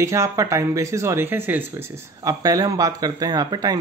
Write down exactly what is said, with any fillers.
एक है आपका टाइम बेसिस और एक है सेल्स बेसिस। अब पहले हम बात करते हैं यहाँ पे टाइम